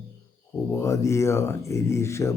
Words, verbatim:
Obadiah, എലീശ,